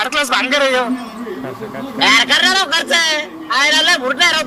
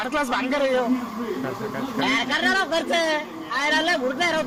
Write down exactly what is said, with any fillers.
class Bhankar आहे यार करणार खर्च आहे आयला कुठला राव